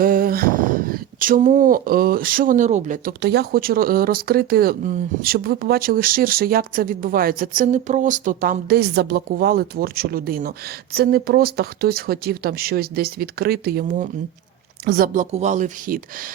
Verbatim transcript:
Чому, що вони роблять? Тобто я хочу розкрити, щоб ви побачили ширше, як це відбувається. Це не просто там десь заблокували творчу людину. Це не просто хтось хотів там щось десь відкрити, йому заблокували вхід.